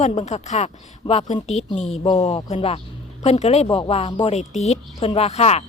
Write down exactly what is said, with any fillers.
เบิ่งคักๆว่าเพิ่นติดหนี้บ่เพิ่นว่าเพิ่นก็เลยบอกว่าบ่ได้ติดเพิ่นว่าค่ะ